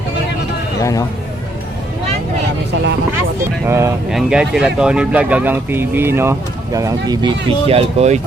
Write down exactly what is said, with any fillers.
Yan o. Maraming salamat po. Uh, yan guys, sila Tony Vlog, Gagang T V, no? Gagang T V official coach.